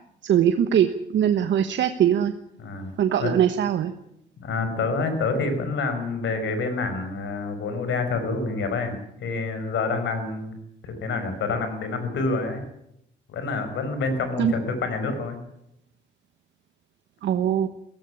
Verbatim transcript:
xử lý không kịp nên là hơi stress tí thôi. À, còn cậu dạo này sao rồi? À, tớ tớ thì vẫn làm về cái bên mảng à, vốn ô đê a cho giáo dục nghề nghiệp ấy, thì giờ đang đang thực tế nào nhỉ? Tớ đang làm đến năm thứ tư rồi đấy, vẫn là vẫn bên trong môi trường cơ quan nhà nước thôi. Ồ,